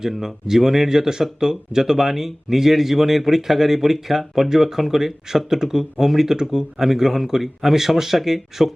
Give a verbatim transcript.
জন্য জীবনের যত সত্য, যত বাণী, নিজের জীবনের পরীক্ষাগারে পরীক্ষা পর্যবেক্ষণ করে সত্যটুকু অমৃতটুকু আমি গ্রহণ করি। আমি সমস্যাকে